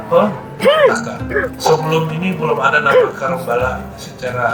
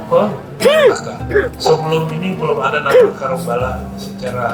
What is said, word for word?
Oh, sebelum ini belum ada nama Karbala secara